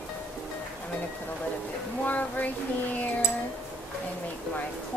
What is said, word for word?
I'm going to put a little bit more over here and make my